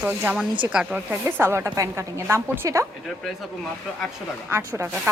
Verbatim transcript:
জামার নিচে কাটওয়ার্ক থাকবে, সালোয়ারটা প্যান্ট কাটিং এর। দাম পড়ছে এটা? এটার প্রাইস আপু মাত্র আটশো টাকা। আটশো টাকা।